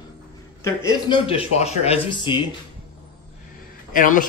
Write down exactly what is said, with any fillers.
There is no dishwasher, as you see, and I'm gonna show